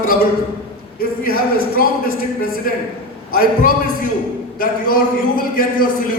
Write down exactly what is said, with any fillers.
troubled. If we have a strong district president, I promise you that your, you will get your solution.